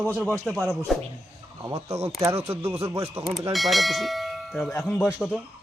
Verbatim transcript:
বছর বয়স থেকে পায়রা পুষতে? আমার তখন তেরো চোদ্দো বছর বয়স, তখন থেকে আমি পায়রা পুষি। এখন বয়স কত?